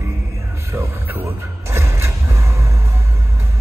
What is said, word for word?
self-taught.